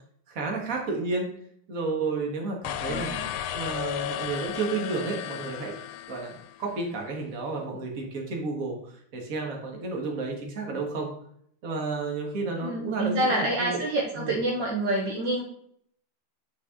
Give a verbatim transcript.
khá là khác tự nhiên. Rồi nếu mà cảm thấy là, ờ, mọi người vẫn chưa tin tưởng ấy, mọi người hãy, gọi là, copy cả cái hình đó và mọi người tìm kiếm trên Google để xem là có những cái nội dung đấy chính xác ở đâu không. Ờ, nhiều khi là nó Ừm, cũng ra được tính ra những là cái thông A I tin xuất hiện xong tự ừm. nhiên mọi người bị nghi